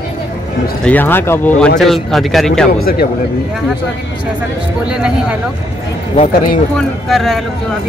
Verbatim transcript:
यहाँ का वो अंचल अधिकारी क्या बोले? क्या बोले? यहाँ तो अभी कुछ ऐसा कुछ बोले नहीं है लोग, फोन कर रहे हैं लोग जो अभी